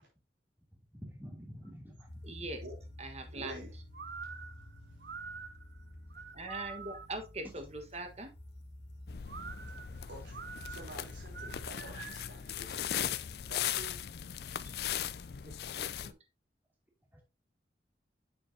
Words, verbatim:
Yes, I have land. Uh, in the outskirts of Lusaka. Okay. So now listen to this. I understand. This is